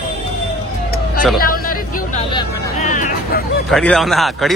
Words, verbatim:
चलो कढी लावणार, कढी